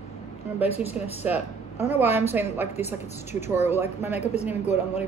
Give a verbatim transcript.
I'm basically just gonna set. I don't know why I'm saying it like this, like it's a tutorial. Like my makeup isn't even good. I'm not